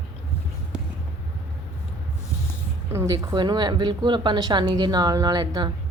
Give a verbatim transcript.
ਦੇਖੋ ਇਹਨੂੰ ਬਿਲਕੁਲ ਆਪਾਂ ਨਿਸ਼ਾਨੀ ਦੇ ਨਾਲ ਨਾਲ ਇਦਾਂ